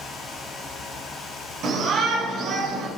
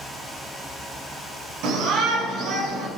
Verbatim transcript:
(no speech)